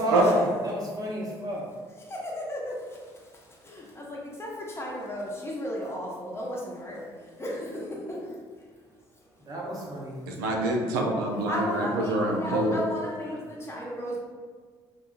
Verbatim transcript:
That was funny as fuck. I was like, except for China Rose, she's really awful. Don't listen to her. That was funny. It's not good talking about looking rappers or